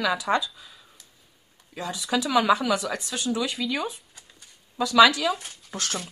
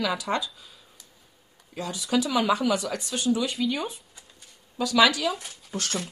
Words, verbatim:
hat. Ja, das könnte man machen, mal so als Zwischendurch-Videos. Was meint ihr? Bestimmt